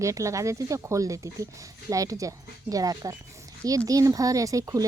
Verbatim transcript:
Gate लगा देती थी और खोल देती थी लाइट जला कर। ये दिन भर ऐसे ही खुले